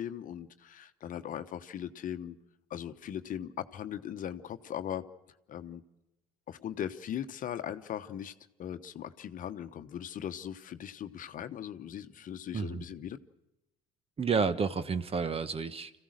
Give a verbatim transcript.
Themen und dann halt auch einfach viele Themen also, viele Themen abhandelt in seinem Kopf, aber, ähm, aufgrund der Vielzahl einfach nicht, äh, zum aktiven Handeln kommt. Würdest du das so für dich so beschreiben? Also, siehst findest du dich da so 'n Mhm. bisschen wieder? Ja, doch, auf jeden Fall. Also, ich